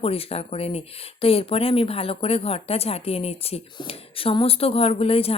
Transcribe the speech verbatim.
পরিষ্কার করে নিই। তো এরপরে আমি ভালো করে ঘরটা ঝাঁটিয়ে নিচ্ছি, সমস্ত ঘরগুলোই